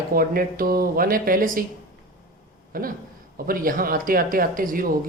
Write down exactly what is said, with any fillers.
Coordinate तो one है पहले से ही, है ना, और फिर यहाँ आते आते आते ज़ीरो हो गया।